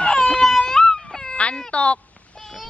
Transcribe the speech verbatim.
Antok.